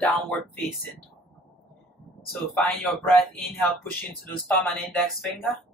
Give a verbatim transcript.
downward facing dog. So find your breath, inhale, push into the thumb and index finger.